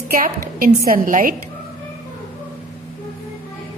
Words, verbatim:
Kept in sunlight.